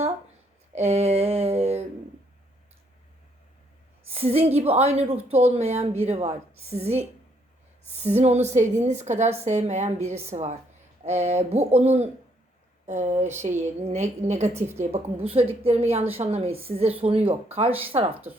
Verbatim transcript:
Ee, sizin gibi aynı ruhta olmayan biri var. Sizi, sizin onu sevdiğiniz kadar sevmeyen birisi var. Ee, bu onun e, şeyi, ne, negatifliği. Bakın bu söylediklerimi yanlış anlamayın. Sizde sonu yok. Karşı tarafta